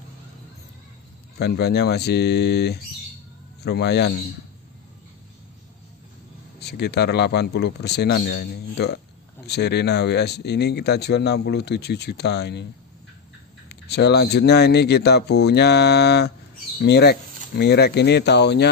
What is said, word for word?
Ban-bannya masih lumayan, sekitar delapan puluh persenan ya ini. Untuk Serena W S ini kita jual enam puluh tujuh juta ini. Selanjutnya ini kita punya Mirek. Mirek ini tahunnya